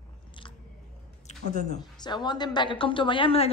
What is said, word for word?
I don't know. So I want them back. I come to Miami and I